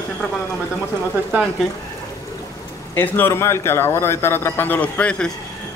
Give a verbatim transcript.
Siempre cuando nos metemos en los estanques, es normal que a la hora de estar atrapando los peces